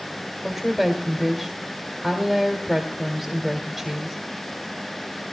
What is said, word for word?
Butter a baking dish, add a layer of breadcrumbs and grated cheese.